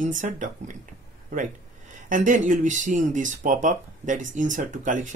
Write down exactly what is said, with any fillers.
insert document, right? And then you'll be seeing this pop-up, that is insert to collection